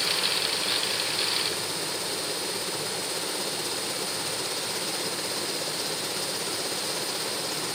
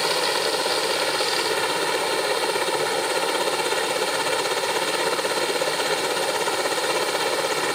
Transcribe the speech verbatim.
(no speech)